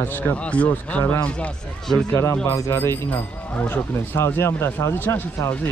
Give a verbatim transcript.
Başka piyoz, karam, gül karam, balgari, ina. O çok önemli. Savzi ham da, savzi chanchi savzi.